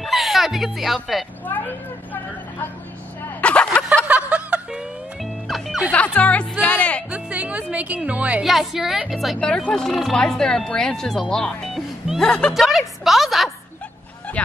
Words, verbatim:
No, I think it's the outfit. Why are you in front of an ugly shed? Because that's our aesthetic. The, the thing was making noise. Yeah, hear it? It's like, better question is, why is there a branch as a lock? Don't expose us!